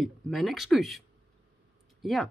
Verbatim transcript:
Mijn excuus. Ja.